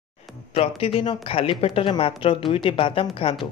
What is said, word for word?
प्रतिदिन खाली पेटरे मात्र दुईटी बादाम खातु।